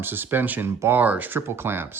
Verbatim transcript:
suspension, bars, triple clamps.